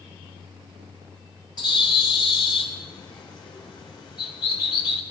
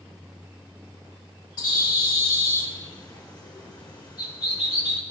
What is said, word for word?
(no speech)